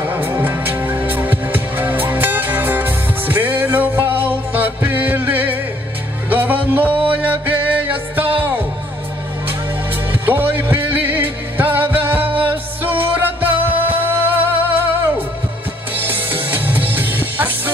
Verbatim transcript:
Smėlio baltą pilį dovanoja vėjas tau, toj pily tave aš suradau.